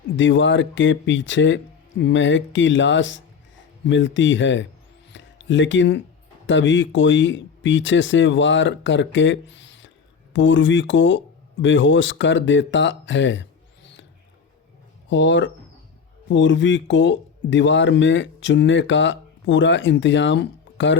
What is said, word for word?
दीवार के पीछे महक की लाश मिलती है, लेकिन तभी कोई पीछे से वार करके पूर्वी को बेहोश कर देता है और पूर्वी को दीवार में चुनने का पूरा इंतज़ाम कर